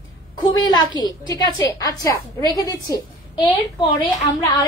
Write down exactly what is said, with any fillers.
খুবই লাকি। ঠিক আছে, আচ্ছা রেখে দিচ্ছি। এরপরে আমরা